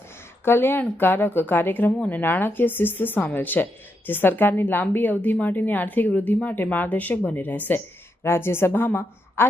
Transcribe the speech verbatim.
કલ્યાણકારક કાર્યક્રમો અને નાણાકીય શિસ્ત સામેલ છે, જે સરકારની લાંબી અવધિ માટેની આર્થિક વૃદ્ધિ માટે માર્ગદર્શક બની રહેશે. રાજ્યસભામાં આ